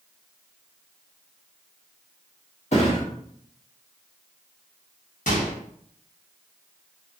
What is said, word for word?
(no speech)